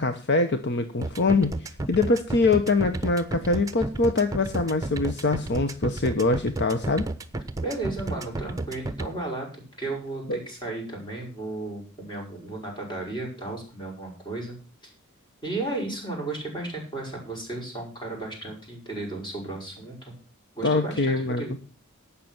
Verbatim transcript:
café, que eu tomei com fome. E depois que eu terminar de tomar o café, a gente pode voltar a conversar mais sobre esses assuntos que você gosta e tal, sabe? Beleza, mano, tranquilo. Então vai lá, porque eu vou ter que sair também. Vou comer, algum- vou na padaria e tal, comer alguma coisa. E é isso, mano. Eu gostei bastante de conversar com você. Eu sou um cara bastante entendedor sobre o assunto. Gostei Ok, bastante, meu mano. querido.